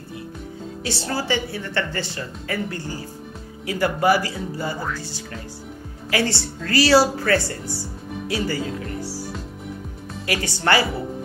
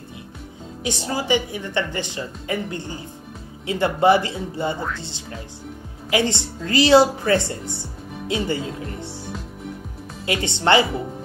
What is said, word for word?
is rooted in the tradition and belief in the body and blood of Jesus Christ and His real presence in the Eucharist. It is my hope